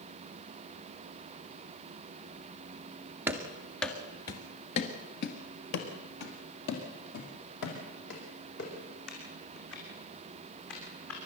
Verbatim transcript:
(no speech)